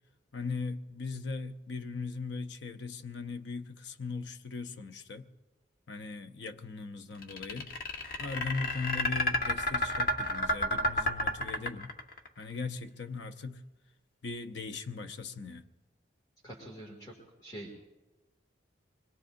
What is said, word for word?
Hani biz de birbirimizin böyle çevresinden hani büyük bir kısmını oluşturuyor sonuçta. Hani yakınlığımızdan dolayı. Harbiden bu konuda bir destek çıkart birbirimize. Yani birbirimizi motive edelim. Hani gerçekten artık bir değişim başlasın ya. Katılıyorum çok şey